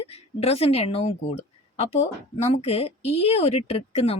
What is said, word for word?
ഡ്രസ്സിൻ്റെ എണ്ണവും കൂടും. അപ്പോൾ നമുക്ക് ഈ ഒരു ട്രിക്ക്